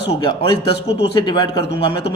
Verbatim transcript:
हो गया और इस दस को दो से डिवाइड कर दूंगा मैं तो